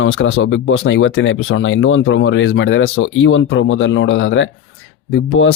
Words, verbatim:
ನಮಸ್ಕಾರ. So big ಬಾಸ್ನ ಇವತ್ತಿನ ಎಪಿಸೋಡ್ನ ಇನ್ನೂ ಒಂದು ಪ್ರೊಮೋ ರಿಲೀಸ್ ಮಾಡಿದ್ದಾರೆ. ಸೊ ಈ ಒಂದು ಪ್ರೊಮೋದಲ್ಲಿ ನೋಡೋದಾದರೆ ಬಿಗ್ ಬಾಸ್